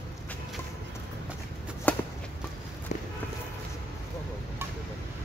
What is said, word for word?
(no speech)